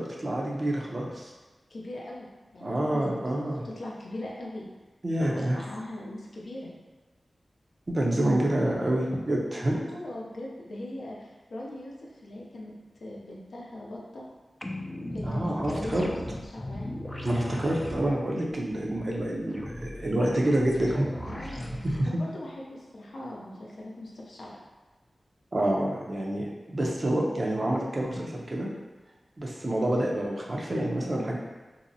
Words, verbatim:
بتطلع لي كبيرة خلاص. كبيرة أوي، يعني آه، لازم آه. تطلع كبيرة أوي، ياه! تبقى حجمها مس كبيرة. ده من زمن كده أوي بجد. اه بجد، ده هي رانيا يوسف اللي هي كانت بنتها بطة، اللي كانت آه، آه اتجوزت افتكرت. شعبان. ما أنا افتكرت، آه، أنا باقول لِك ال الم ال ال الوقت جرى جدًا أهو. أنا برضه باحب الصراحة مسلسلات مصطفى شعبان. آه، يعني بس هو يعني هو عمل كام مسلسل كده، بس الموضوع بدأ يبقى رخم، عارفة يعني مثلًا حاجة